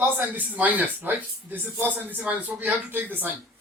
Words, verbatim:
plus and this is minus, right? This is plus and this is minus. So we have to take the sign.